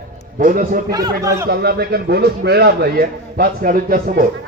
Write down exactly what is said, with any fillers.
Bonus वरती depend राहून चालणार नाही, कारण बोनस मिळणार नाहीये पाच खेळाडूंच्या समोर.